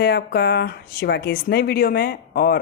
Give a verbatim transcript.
है आपका शिवा के इस नए वीडियो में। और